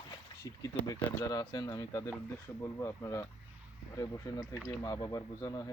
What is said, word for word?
শিক্ষিত বেকার যারা আছেন আমি তাদের উদ্দেশ্যে বলবো, আপনারা ঘরে বসে না থেকে মা বাবার বোঝা না